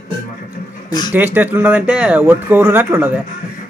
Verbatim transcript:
Taste ఎట్లున్నదంటే ఒట్టుకోరునట్లు ఉన్నది.